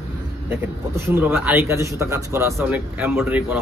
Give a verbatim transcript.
দেখেন কত সুন্দরভাবে আরি কাজে সুতা কাজ করা আছে, অনেক এমব্রয়ডারি করা